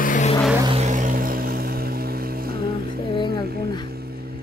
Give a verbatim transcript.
se ve en algunas